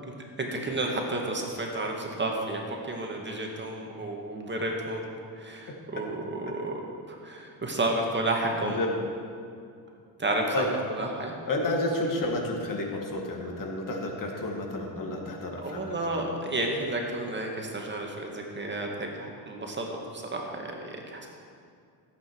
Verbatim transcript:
أنت أنت كنا حطيت وصفيت على فوتوغرافيا بوكيمون ديجيتهم وبريتهم و وسابق ولاحقهم، تعرف؟ طيب آه، فأنت عن جد شو الشغلات اللي بتخلّيك مبسوط يعني مثلًا إنه تحضر كرتون مثلًا هلأ تحضر أفلام كرتون؟ والله يعني هلّأ كمان هيك استرجعنا شوية ذكريات هيك انبسطت بصراحة يعني هيك